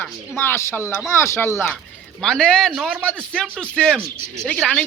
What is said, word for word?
মাশাআল্লাহ মাশাআল্লাহ মানে নরমাদি সেম টু সেম। এটা কি রানিং